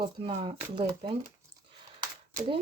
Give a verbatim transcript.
гороскоп на липень.